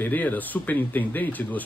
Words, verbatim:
Pereira, superintendente do